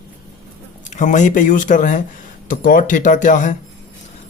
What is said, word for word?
हम वहीं पे यूज़ कर रहे हैं। तो कॉट थीटा क्या है,